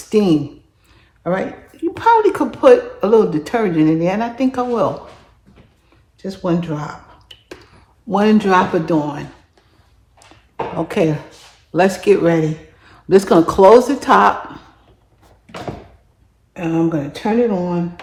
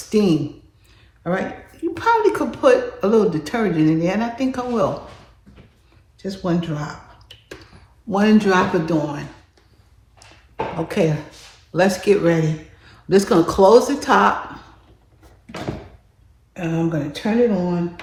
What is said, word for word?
steam. All right. You probably could put a little detergent in there, and I think I will. Just one drop. One drop of Dawn. Okay, let's get ready. I'm just going to close the top. And I'm going to turn it on.